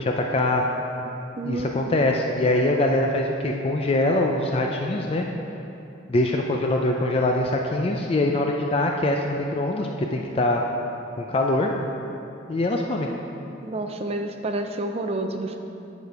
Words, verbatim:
atacar, uhum. isso acontece. E aí a galera faz o quê? Congela os ratinhos, né? Deixa no congelador congelado em saquinhos, e aí na hora de dar, aquece no micro-ondas, porque tem que estar com calor, e elas comem. Nossa, mas isso parece horroroso.